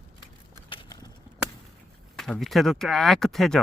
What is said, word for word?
자, 밑에도 깨끗해져.